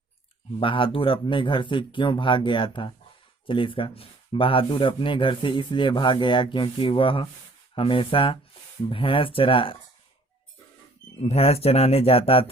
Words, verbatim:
बहादुर अपने घर से क्यों भाग गया था? चलिए इसका, बहादुर अपने घर से इसलिए भाग गया क्योंकि वह हमेशा भैंस चरा भैंस चराने जाता था।